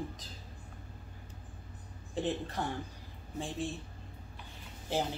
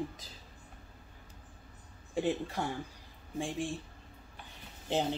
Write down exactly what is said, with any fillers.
It didn't come. Maybe down